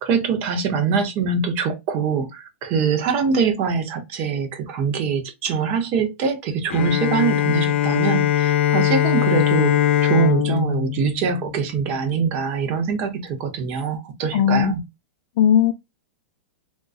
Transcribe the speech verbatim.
그래도 다시 만나시면 또 좋고 그 사람들과의 자체의 그 관계에 집중을 하실 때 되게 좋은 시간을 보내셨다면 아직은 그래도 좋은 우정을 유지하고 계신 게 아닌가 이런 생각이 들거든요. 어. 어떠실까요? 어.